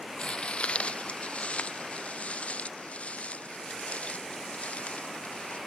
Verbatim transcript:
(no speech)